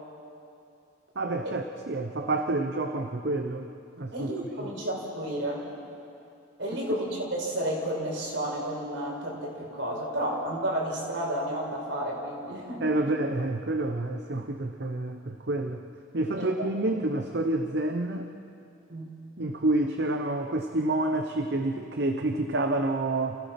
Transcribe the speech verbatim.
Ah beh certo, sì, eh, fa parte del gioco anche quello, E lì assolutamente. cominci a fluire, e lì cominci ad essere in connessione con tante più cose, però ancora di strada ne ho da fare, quindi. Eh vabbè, eh, quello, eh, siamo qui per, per quello. Mi hai fatto venire in Esatto. mente una storia zen Mm. in cui c'erano questi monaci che, che criticavano